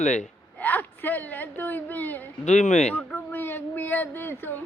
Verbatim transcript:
এক ছেলে দুই মেয়ে দুই মেয়ে ছোট মেয়ে বিয়ে দিয়েছো